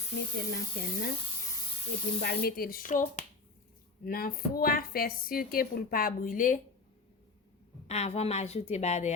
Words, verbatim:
Mettez la peine et puis on va mettre le chaud dans le four, faire sûr que pour pas brûler avant m'ajouter badé.